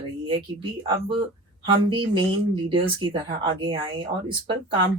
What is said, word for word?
रही है कि भी अब हम भी मेन लीडर्स की तरह आगे आएं और इस पर काम